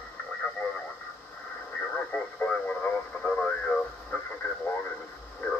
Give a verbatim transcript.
a couple other ones. I got real close to buying one house, but then I, uh, this one came along and it was, you know,